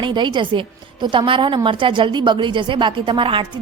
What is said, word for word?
રહી જશે તો તમારા મરચાં જલ્દી બગડી જશે. બાકી તમારા આઠથી